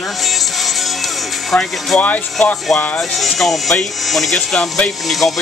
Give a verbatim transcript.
Crank it twice clockwise. It's going to beep. When it gets done beeping, you're going to be